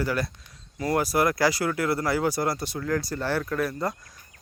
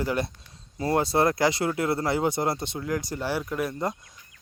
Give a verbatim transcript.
ಇದ್ದಾಳೆ. ಮೂವತ್ತು ಸಾವಿರ ಕ್ಯಾಶುರಿಟಿ ಇರೋದನ್ನ ಐವತ್ತು ಸಾವಿರ ಅಂತ ಸುಳ್ಳು ಹೇಳಿಸಿ ಲಾಯರ್ ಕಡೆಯಿಂದ